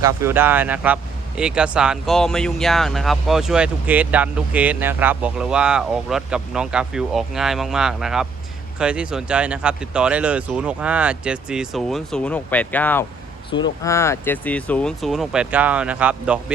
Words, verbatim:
กาฟิลได้นะครับเอกสารก็ไม่ยุ่งยากนะครับก็ช่วยทุกเคสดันทุกเคสนะครับบอกเลยว่าออกรถกับน้องกาฟิลออกง่ายมากๆนะครับใครที่สนใจนะครับติดต่อได้เลยศูนย์ หก ห้า เจ็ด สี่ ศูนย์ ศูนย์ หก แปด เก้า ศูนย์ หก ห้า เจ็ด สี่ ศูนย์ ศูนย์ หก แปด เก้านะครับดอก